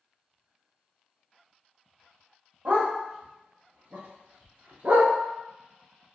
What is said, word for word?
(no speech)